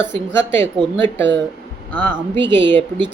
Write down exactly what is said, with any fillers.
സിംഹത്തെ കൊന്നിട്ട് ആ അംബികയെ പിടിച്ച്